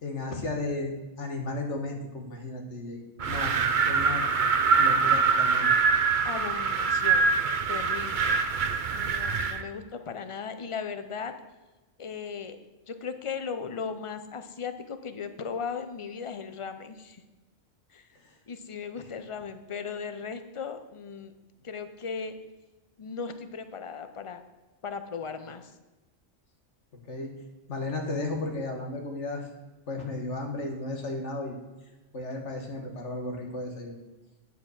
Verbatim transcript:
en Asia de animales domésticos, imagínate. No, es una locura totalmente. Abominación, terrible. No, no me gustó para nada. Y la verdad, eh, yo creo que lo, lo más asiático que yo he probado en mi vida es el ramen. Y sí me gusta el ramen, pero de resto mmm, creo que no estoy preparada para, para probar más. Ok, Malena, te dejo porque hablando de comidas, pues me dio hambre y no he desayunado y voy a ver para ver si me preparo algo rico de desayuno.